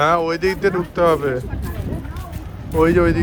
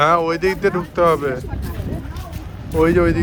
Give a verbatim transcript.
হ্যাঁ ওই দিক দিয়ে ঢুকতে হবে, ওই যে ওই দিক